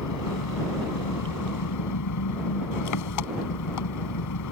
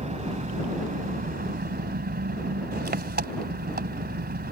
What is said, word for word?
(no speech)